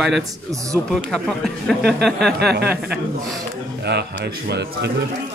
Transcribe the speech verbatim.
Weihnachtssuppe, Kappa. Ja, habe ich schon mal das dritte.